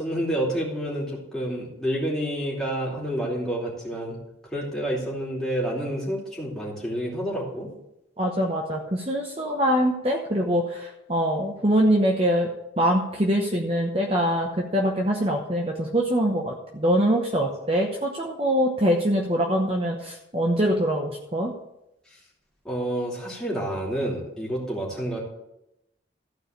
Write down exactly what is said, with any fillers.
었는데 어떻게 보면은 쪼끔 늙은이가 하는 말인 것 같지만 '그럴 때가 있었는데.'라는 생각도 좀 많이 들긴 하더라고. 맞아, 맞아. 그 순수할 때 그리고 어 부모님에게 마음 기댈 수 있는 때가 그때밖에 사실은 없으니까 더 소중한 것 같아. 너는 혹시 어때? 초, 중, 고, 대 중에 돌아간다면 언제로 돌아가고 싶어? 어 사실 나는 이것도 마찬가